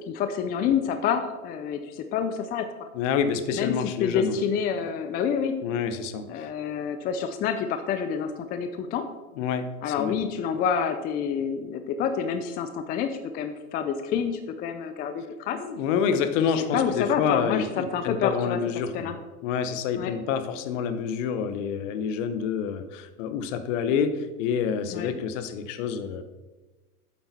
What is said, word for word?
Une fois que c'est mis en ligne, ça part, heu, et tu sais pas où ça s'arrête, quoi. Ah oui, mais Même spécialement si chez les c'est jeunes. destiné, heu bah, oui, oui, oui. Ouais, c'est ça. Heu, tu vois, sur Snap, ils partagent des instantanés tout le temps. Ouais, c'est Alors vrai. oui, tu l'envoies à tes à tes potes et même si c'est instantané, tu peux quand même faire des screens, tu peux quand même, heu, garder des traces. Ouais, ouais, Et tu exactement. Je sais pense pas où que des ça va. Enfin, fois, heu, moi, j ils ça me fait ils un peu prennent pas peur, tu vraiment la vois, cet mesure, quoi. aspect-là. Ouais, c'est ça, ils prennent Ouais, pas forcément la mesure, heu, les les jeunes de, heu, où ça peut aller et heu, c'est vrai ouais. que ça, c'est quelque chose, heu